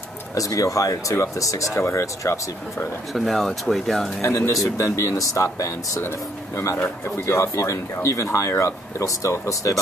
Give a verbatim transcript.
As we go higher too, up to six kilohertz, it drops even further. So now it's way down. And then this would then be in the stop band, so that if, no matter if we go up even even higher up, it'll still it'll stay about